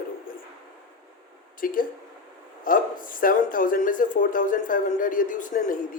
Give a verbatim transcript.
करूँगा, ठीक है। अब सेवन थाउजेंड में से फोर थाउजेंड फाइव हंड्रेड यदि उसने नहीं दिया